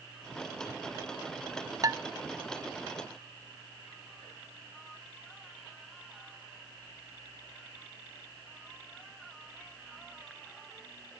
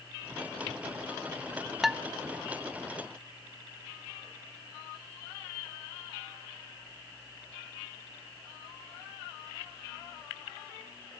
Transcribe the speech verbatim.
(no speech)